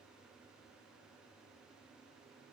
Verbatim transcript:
(no speech)